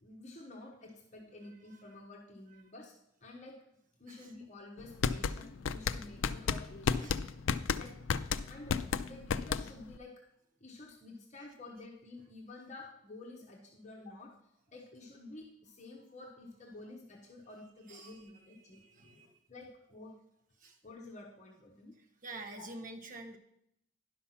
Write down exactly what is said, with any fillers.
we should not expect anything from our team members, and like we should be always patient. We should make it our duty. Like, and the leader should be like he should withstand for their team even the goal is achieved or not. Like it should be same for if the goal is achieved or if the goal is not achieved. Like what what is your point, Gautam? Yeah, as you mentioned,